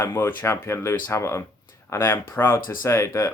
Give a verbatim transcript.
I'm world champion Lewis Hamilton, and I am proud to say that